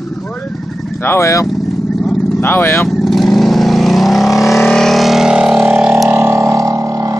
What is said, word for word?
Chào em. Chào em.